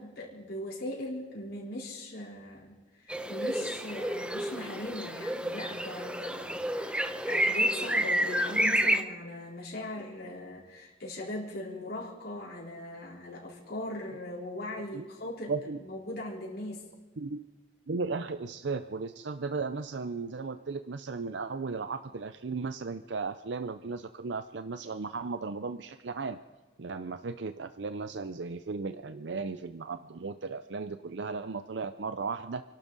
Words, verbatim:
بوسائل مش مش مش محلية، يعني حاجات صعبة مثلا على مشاعر شباب في المراهقة، على على أفكار ووعي خاطئ موجود عند الناس. من الاخر اسفاف، والاسفاف ده بقى مثلا زي ما قلت لك مثلا من اول العقد الاخير، مثلا كافلام لو جينا ذكرنا افلام مثلا محمد رمضان بشكل عام، لما فكره افلام مثلا زي فيلم الالماني، فيلم عبد موته، الافلام دي كلها لما طلعت مره واحده